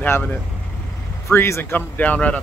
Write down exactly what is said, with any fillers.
having it freeze and come down right on